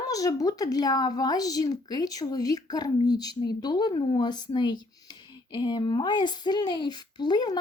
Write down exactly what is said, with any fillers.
Може бути для вас, жінки, чоловік кармічний, доленосний, має сильний вплив на